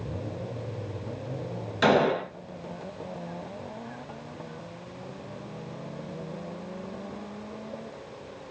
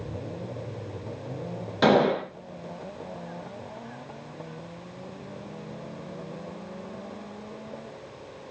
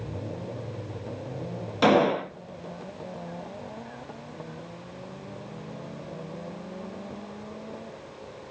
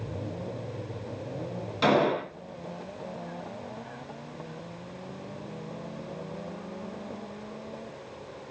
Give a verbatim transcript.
(no speech)